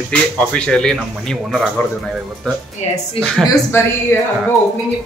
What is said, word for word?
Officially ನಮ್ಮ ಮನಿ owner ಆಗೋರ್ದೇವ್ ನಾವ್ ಇವತ್ತು. Yes, introduce ಬರೀ ಹಂಗ ಓಪನಿಂಗ್